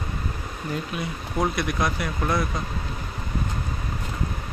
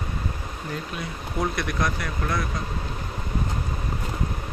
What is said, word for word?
देख लें, खोल के दिखाते हैं खुला है का।